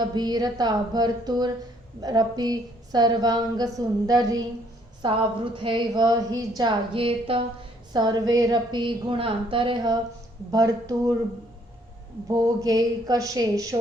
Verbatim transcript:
भीरता भर्तुरपि सर्वांगसुंदरी सावृथैव हि जायेत सर्वैरपि गुणान्तरः भर्तुर्भोगैकशेषो